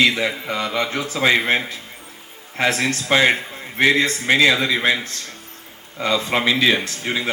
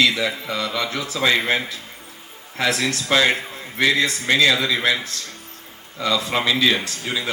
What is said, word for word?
that uh, Rajotsava event has inspired various many other events uh, from Indians during the